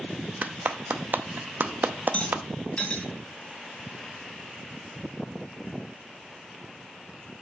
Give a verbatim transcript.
(no speech)